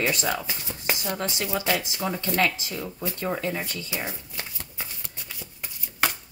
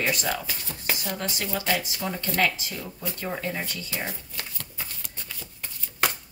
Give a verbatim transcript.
yourself. So let's see what that's going to connect to with your energy here.